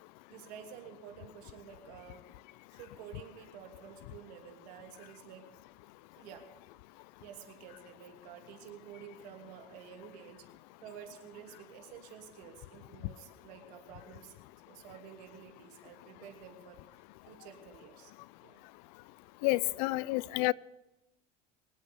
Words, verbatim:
This raises an important question like, uh, should coding be taught from school level? The answer is like, yeah. Yes, we can say like uh, teaching coding from uh, a young age provides students with essential skills, improves like uh, problem solving abilities, and prepare them for future careers. Yes, uh, yes, I agree.